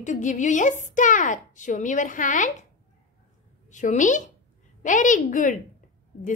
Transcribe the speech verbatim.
to give you a star. Show me your hand. Show me. Very good.